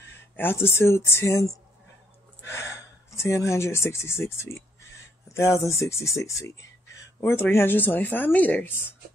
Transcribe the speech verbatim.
Altitude ten, ten sixty-six feet, one thousand sixty-six feet, or three hundred twenty-five meters.